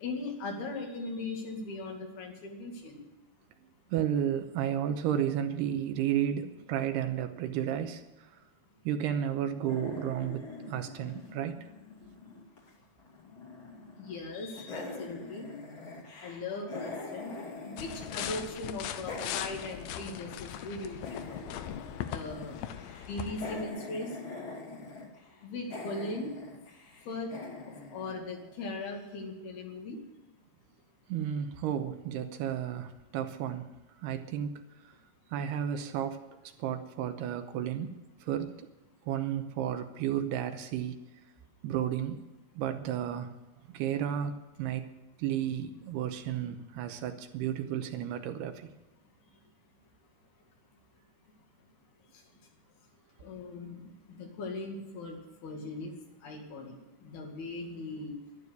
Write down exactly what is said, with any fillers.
Any other recommendations beyond the French Revolution? Well, I also recently reread Pride and Prejudice. You can never go wrong with Austen, right? Yes, absolutely. I love Austen. Which adaptation of uh, Pride and Prejudice do you prefer? The B B C Minstrels with Colin Firth or the Cara King telemovie? Mm, oh, that's a tough one. I think I have a soft spot for the Colin Firth one for pure Darcy brooding, but the Keira Knightley version has such beautiful cinematography. Um, the Colin Firth version is iconic. The way he